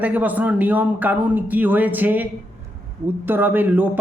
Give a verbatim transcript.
থেকে প্রশ্ন, নিয়ম কানুন কি হয়েছে? উত্তর হবে লোপ